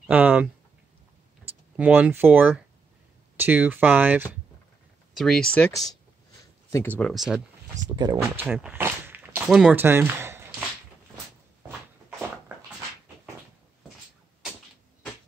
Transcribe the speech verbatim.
Um, one, four, two, five, three, six, I think is what it was said. Let's look at it one more time. One more time.